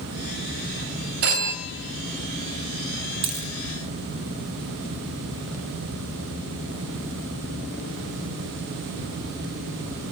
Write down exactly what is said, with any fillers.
(no speech)